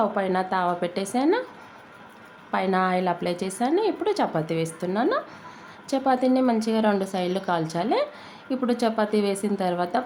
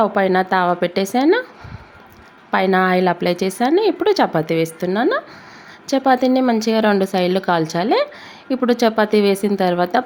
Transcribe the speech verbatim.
పైన తావ పెట్టేసాను, పైన ఆయిల్ అప్లై చేశాను. ఇప్పుడు చపాతీ వేస్తున్నాను. చపాతీని మంచిగా రెండు సైడ్లు కాల్చాలి. ఇప్పుడు చపాతీ వేసిన తర్వాత